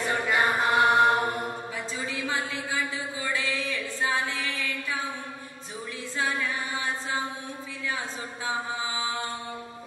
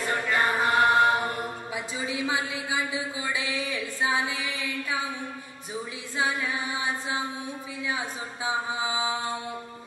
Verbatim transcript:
बचोडी मारली गांठ कोडे साले ठाऊ जोडी झाल्या चाऊ पिल्या सोडटा हांव